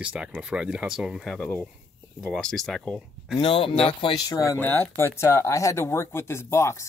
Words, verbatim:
stack in the front. You know how some of them have that little velocity stack hole? No, I'm no? not quite sure quite on quite. that, but uh, I had to work with this box.